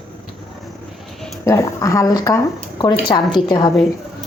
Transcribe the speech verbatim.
এবার হালকা করে চাপ দিতে হবে।